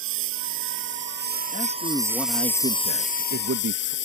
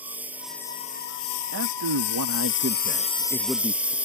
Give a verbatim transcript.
After what I've confessed, it would be